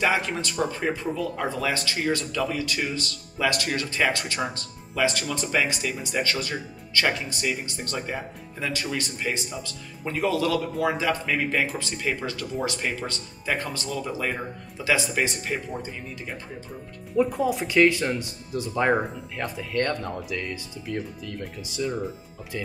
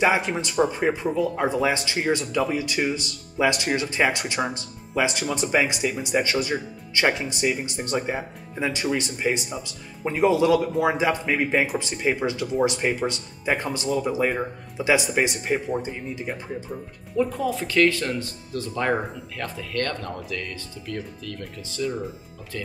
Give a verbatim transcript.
Documents for a pre-approval are the last two years of W two's, last two years of tax returns, last two months of bank statements, that shows your checking, savings, things like that, and then two recent pay stubs. When you go a little bit more in depth, maybe bankruptcy papers, divorce papers, that comes a little bit later, but that's the basic paperwork that you need to get pre-approved. What qualifications does a buyer have to have nowadays to be able to even consider obtaining